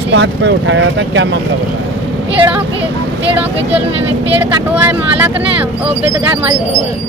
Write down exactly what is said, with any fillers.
बात पे उठाया था, क्या मामला बताया? पेड़ों के पेड़ों के जुल्म में पेड़ कटवाए मालक ने और बेदगा मजदूर